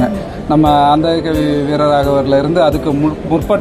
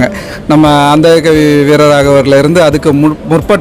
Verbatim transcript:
நம்ம அந்த வீரராகவரில் இருந்து அதுக்கு முற்பட்ட